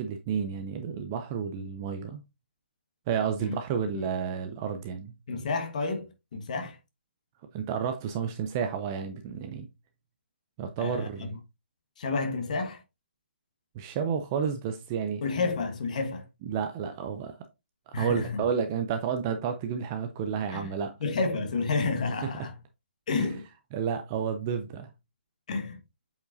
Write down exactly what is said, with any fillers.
الاتنين يعني البحر والمية، آه، قصدي البحر والأرض يعني. تمساح، طيب تمساح. انت قربت بس هو مش تمساح، هو يعني يعني يعتبر آه شبه التمساح. مش شبهه خالص بس يعني. سلحفة سلحفة. لا لا، هو هقول لك هقول لك انت هتقعد هتقعد تجيب لي حاجات كلها يا عم، لا. سلحفة سلحفة. لا، هو الضيف ده.